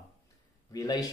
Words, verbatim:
relation